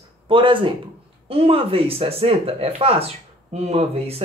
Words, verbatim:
Por exemplo, uma vezes sessenta é fácil. uma vezes